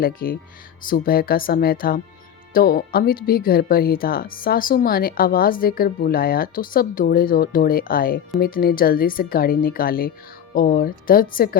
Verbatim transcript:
लगी। सुबह का समय था तो अमित भी घर पर ही था। सासू माँ ने आवाज़ देकर बुलाया तो सब दौड़े दौड़े आए। अमित ने जल्दी से गाड़ी निकाली और दर्द से